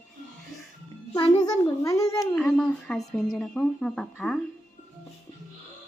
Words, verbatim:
মানুহজন কোন মানুহজন? আমাৰ হাজবেণ্ডজন আকৌ, আমাৰ পাপা।